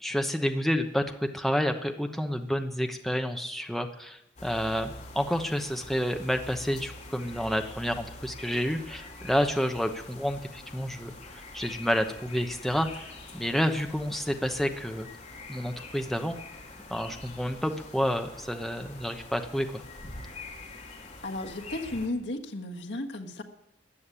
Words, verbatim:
Je suis assez dégoûté de pas trouver de travail après autant de bonnes expériences, tu vois? Heu, encore, tu vois, ça serait mal passé, du coup, comme dans la première entreprise que j'ai eue. Là, tu vois, j'aurais pu comprendre qu'effectivement je j'ai du mal à trouver et cetera. Mais là, vu comment ça s'est passé avec, heu, mon entreprise d'avant, alors je comprends même pas pourquoi, heu, ça j'arrive pas à trouver, quoi. Alors, j'ai peut-être une idée qui me vient comme ça.